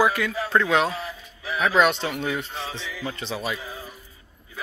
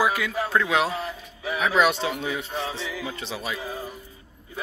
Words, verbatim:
Working pretty well. Eyebrows don't lose as much as I like.